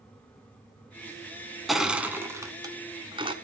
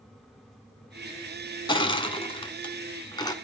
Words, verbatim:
(no speech)